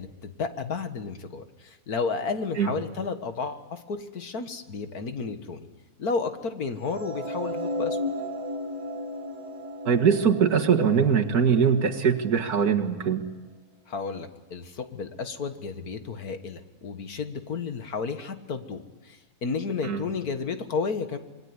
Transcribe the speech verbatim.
اللي بتتبقى بعد الانفجار. لو أقل من حوالي إمم. ثلاث أضعاف كتلة الشمس بيبقى نجم نيوتروني، لو أكتر بينهار وبيتحول لثقب أسود. طيب ليه الثقب الأسود أو النجم النيتروني ليهم تأثير كبير حوالينهم كده؟ هاقول لك، الثقب الأسود جاذبيته هائلة وبيشد كل اللي حواليه حتى الضوء. النجم إمم. النيتروني جاذبيته قوية كمان